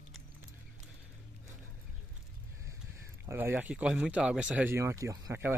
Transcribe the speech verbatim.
Olha aí, aqui corre muita água essa região aqui, ó. Aquela